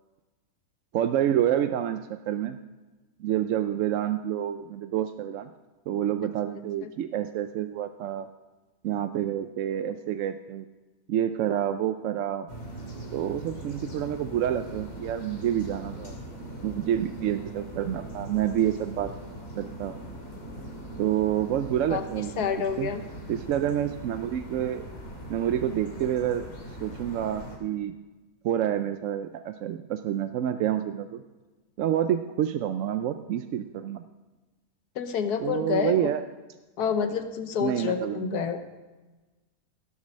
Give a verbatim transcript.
बहुत बारी रोया भी था मैं इस चक्कर में। जब जब वेदांत लोग, मेरे दोस्त है वेदांत, तो वो लोग बताते अच्छा थे अच्छा। कि ऐसे ऐसे हुआ था, यहाँ पे गए थे, ऐसे गए थे, ये करा वो करा। तो वो सब सुन के थोड़ा मेरे को बुरा लगता था कि यार मुझे भी जाना था, मुझे भी ये सब करना था, मैं भी ये सब बात करता। तो बहुत बुरा लगता काफी है वो सब सैड हो सोच के। गया। तो इसलिए अगर मैं इस मेमोरी के मेमोरी को देखते हुए अगर सोचूंगा कि हो रहा है मेरे साथ, असल असल में ऐसा मैं गया हूँ सिंगापुर, तो मैं बहुत ही खुश रहूंगा, मैं बहुत पीस फील करूंगा। तुम तो सिंगापुर गए वही हो? है। और मतलब तुम नहीं, सोच मैं रहे हो कि कभी तुम नहीं गए गया। हो?